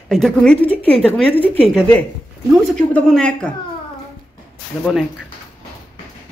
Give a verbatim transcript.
Aí tá com medo de quem? Tá com medo de quem? Quer ver? Não, isso aqui é da boneca. Da boneca.